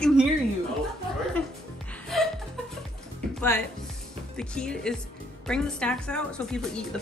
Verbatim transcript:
can hear you. But the key is bring the snacks out so people eat the